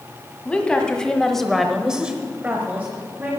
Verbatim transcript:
A week after Fiametta's arrival, Missus Raffles